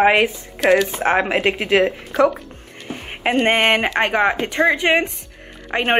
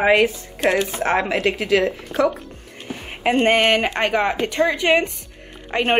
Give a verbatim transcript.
guys, because I'm addicted to Coke. And then I got detergents. I know